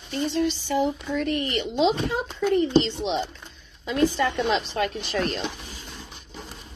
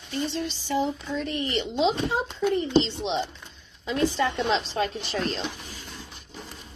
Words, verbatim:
These are so pretty. Look how pretty these look. Let me stack them up so I can show you.